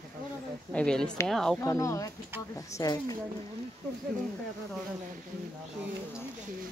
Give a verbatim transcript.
Aí vê, eles têm a alca ali. Tá certo.